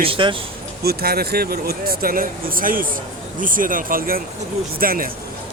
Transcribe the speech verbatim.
İşler bu tarixiy bir o'ttiz tane bu Soyuz Rusiyadan qolgan zdaniya.